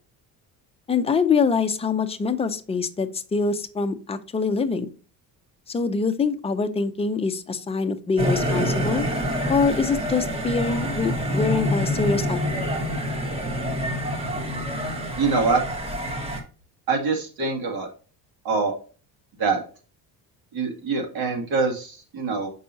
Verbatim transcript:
And I realize how much mental space that steals from actually living. So, do you think overthinking is a sign of being responsible? Or is it just fear we- wearing a serious outfit? You know what? I just think about all that. You, you, and because, you know,